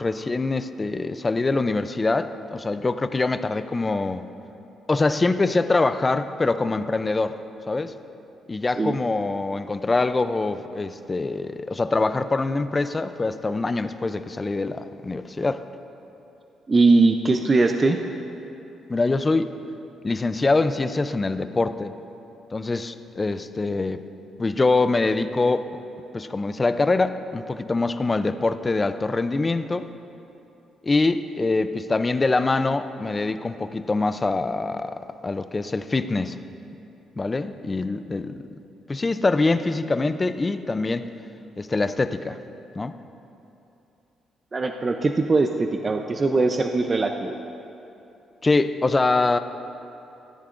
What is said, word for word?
recién este, salí de la universidad, o sea, yo creo que yo me tardé como, o sea, sí empecé a trabajar, pero como emprendedor, ¿sabes? Y ya Sí. como encontrar algo, este, o sea, trabajar para una empresa fue hasta un año después de que salí de la universidad. ¿Y qué estudiaste? Mira, yo soy licenciado en ciencias en el deporte. Entonces, este, pues yo me dedico, pues como dice la carrera, un poquito más como al deporte de alto rendimiento. Y eh, pues también de la mano me dedico un poquito más a, a lo que es el fitness, ¿vale? Y el- el- pues sí, estar bien físicamente y también este, la estética, ¿no? A ver, pero ¿qué tipo de estética? Porque eso puede ser muy relativo. Sí, o sea,